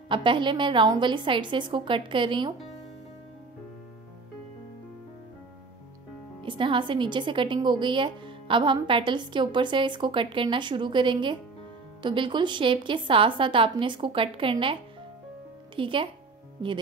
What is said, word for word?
अब पहले मैं राउंड वाली साइड से इसको कट कर रही हूँ। इस तरह से नीचे से कटिंग हो गई है। अब हम पेटल्स के ऊपर से इसको कट करना शुरू करेंगे। तो बिल्कुल शेप के साथ साथ आपने इसको कट करना है, ठीक है। ये